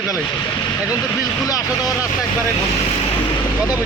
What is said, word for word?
এখন তো বিলকুল আসা যাওয়ার রাস্তা একবারে বন্ধ। কথা